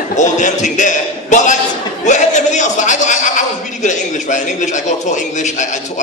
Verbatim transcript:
All damn thing there. But like, we're ahead and everything else. Like, I, got, I, I was really good at English, right? In English, I got taught English. I, I taught.